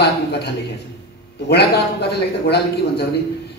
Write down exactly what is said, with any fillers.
आत्मकथा लेखेका छन्। त्यो घोडाको आत्मकथा लेख्दा घोडाले के भन्छ भने